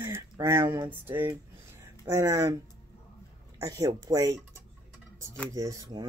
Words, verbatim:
Brown ones do. But, um, I can't wait to do this one.